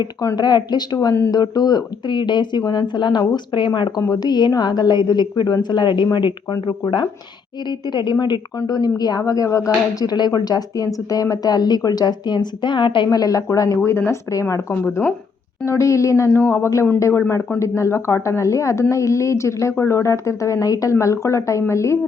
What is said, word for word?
ಇಟ್ಕೊಂಡ್ರೆ ಅಟ್ಲೀಸ್ಟ್ ಒಂದು two three ಡೇಸಿಗೆ ಒಂದೊಂದ್ಸಲ ನಾವು ಸ್ಪ್ರೇ ಮಾಡ್ಕೊಬೋದು. ಏನೂ ಆಗಲ್ಲ ಇದು ಲಿಕ್ವಿಡ್ ಒಂದ್ಸಲ ರೆಡಿ ಮಾಡಿ ಇಟ್ಕೊಂಡ್ರು ಕೂಡ. ಈ ರೀತಿ ರೆಡಿ ಮಾಡಿ ಇಟ್ಕೊಂಡು ನಿಮಗೆ ಯಾವಾಗ ಯಾವಾಗ ಜಿರಳೆಗಳು ಜಾಸ್ತಿ ಅನಿಸುತ್ತೆ ಮತ್ತು ಹಲ್ಲಿಗಳು ಜಾಸ್ತಿ ಅನಿಸುತ್ತೆ ಆ ಟೈಮಲ್ಲೆಲ್ಲ ಕೂಡ ನೀವು ಇದನ್ನು ಸ್ಪ್ರೇ ಮಾಡ್ಕೊಬೋದು. ನೋಡಿ ಇಲ್ಲಿ ನಾನು ಆವಾಗಲೇ ಉಂಡೆಗಳು ಮಾಡ್ಕೊಂಡಿದ್ನಲ್ವ ಕಾಟನಲ್ಲಿ, ಅದನ್ನು ಇಲ್ಲಿ ಜಿರಳೆಗಳು ಓಡಾಡ್ತಿರ್ತವೆ ನೈಟಲ್ಲಿ ಮಲ್ಕೊಳ್ಳೋ ಟೈಮಲ್ಲಿ